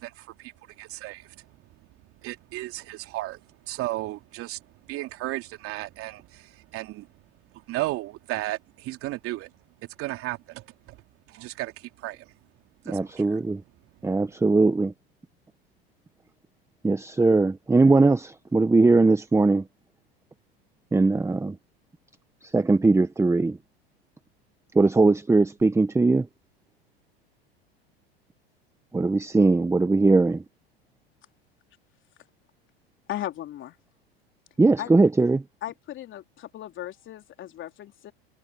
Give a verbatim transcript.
than for people to get saved. It is his heart. So just be encouraged in that, and and know that he's going to do it. It's going to happen. You just got to keep praying. That's Absolutely. Absolutely. Yes, sir. Anyone else? What did we hear in this morning in uh, Second Peter three? What is Holy Spirit speaking to you? What are we seeing? What are we hearing? I have one more. Yes, I, go ahead, Terry. I put in a couple of verses as references